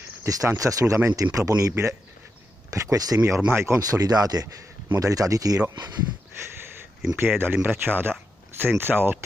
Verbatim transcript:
Distanza assolutamente improponibile per queste mie ormai consolidate modalità di tiro, in piede, all'imbracciata, senza ottica.